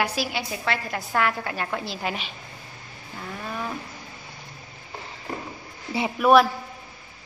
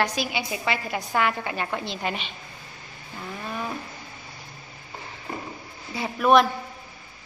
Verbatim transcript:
Và sinh em sẽ quay thật là xa cho cả nhà có nhìn thấy này. Đó. Đẹp luôn.